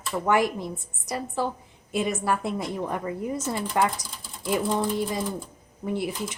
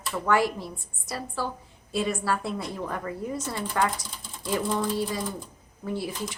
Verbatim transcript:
The white means stencil. It is nothing that you will ever use, and in fact, it won't even, when you, if you